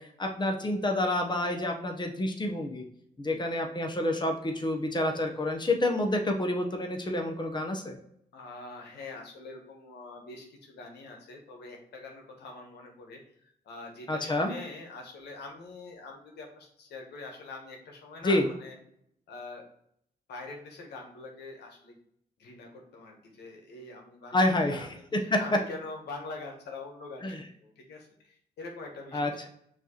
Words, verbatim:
আপনার চিন্তাধারা বা এই যে আপনার যে দৃষ্টিভঙ্গি, যেখানে আপনি আসলে সবকিছু বিচার-আচার করেন, সেটার মধ্যে একটা পরিবর্তন এনেছিল এমন কোন গান আছে? আ হ্যাঁ, আসলে এরকম আ বেশ কিছু গানই আছে। তবে একটা গানের কথা আমার মনে পড়ে। আ যেটা আচ্ছা, শুনে আসলে আমি, আমি যদি আপনার সাথে শেয়ার করি, আসলে আমি একটা সময় না জি। মানে আ বাইরের দেশের গানগুলাকে আসলে ঘৃণা করতাম আরকি, যে এই আমি আয় বাঙালি, হায়! আমি আমি কেন বাংলা গান ছাড়া অন্য গান শুনবো, ঠিক আছে? এরকম একটা বিষয় আচ্ছা। ছিল।